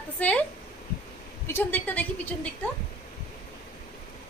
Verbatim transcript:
পিছন দিকটা দেখি, পিছন দিকটা